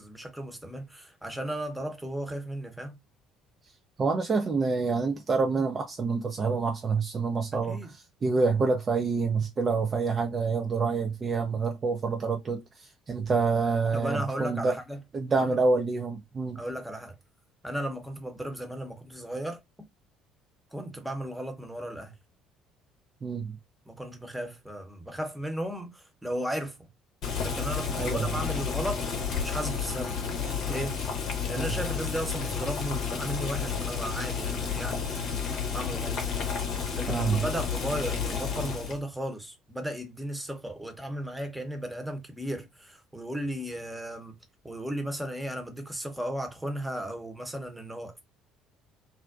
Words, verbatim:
بشكل مستمر عشان انا ضربته وهو خايف مني، فاهم؟ هو انا شايف ان يعني انت تقرب منهم احسن من انت تصاحبهم احسن، بحس ان هم اصحابك اكيد. يجوا يحكوا لك في اي مشكله او في اي حاجه، ياخدوا رايك فيها من غير خوف ولا تردد. انت طب انا هقول لك تكون على ده حاجه. الدعم الاول ليهم. مم. هقول لك على حاجه. انا لما كنت بتضرب زمان لما كنت صغير، كنت بعمل الغلط من ورا الاهل. مم. ما كنتش بخاف، بخاف منهم لو عرفوا. لكن انا كنت وانا ايوه. بعمل الغلط مش حاسس بالذنب. ليه؟ لان انا شايف الناس دي اصلا بتضربني وبتعاملني وحش، وانا عادي يعني يعني بعمل غلط. لكن لما فاهمك. بدأ بابايا يبطل الموضوع ده خالص، بدأ يديني الثقة ويتعامل معايا كأني بني آدم كبير، ويقول لي آم، ويقول لي مثلا ايه، انا بديك الثقة اوعى تخونها، او مثلا ان هو